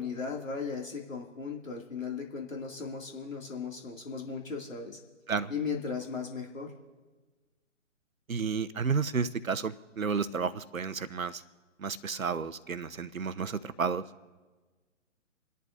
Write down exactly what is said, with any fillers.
unidad, vaya, ese conjunto, al final de cuentas no somos uno, somos somos muchos, ¿sabes? Y Claro. mientras más mejor. Y al menos en este caso, luego los trabajos pueden ser más más pesados, que nos sentimos más atrapados.